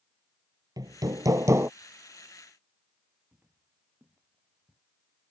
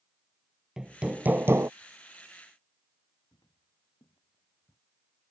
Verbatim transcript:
(no speech)